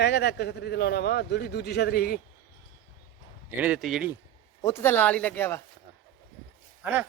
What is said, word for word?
ਮੈਂ ਕਹਿੰਦਾ ਇੱਕ ਛਤਰੀ ਤੇ ਲਾਉਣਾ ਵਾ, ਜਿਹੜੀ ਦੂਜੀ ਛਤਰੀ ਹੈਗੀ ਇਹਨੇ ਦਿੱਤੀ ਜਿਹੜੀ ਉੱਥੇ ਤਾਂ ਲਾਲ ਹੀ ਲੱਗਿਆ ਵਾ ਹਨਾ।